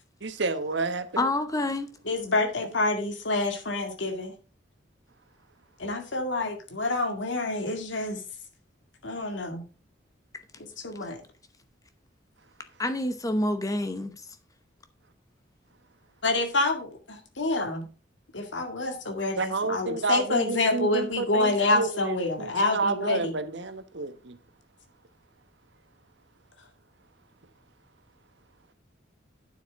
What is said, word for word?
You said what happened? Oh, okay. This birthday party slash Friendsgiving. And I feel like what I'm wearing is just, I don't know. It's too much. I need some more games. But if I, damn, if I was to wear that, I would say, for example, if we going out somewhere, I'll be ready.